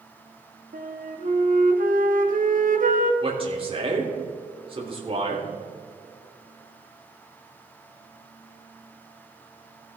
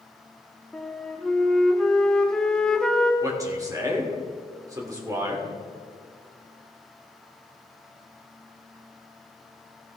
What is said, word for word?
"What do you say?" said the squire.